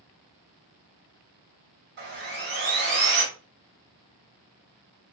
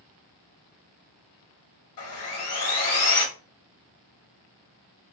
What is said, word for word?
(no speech)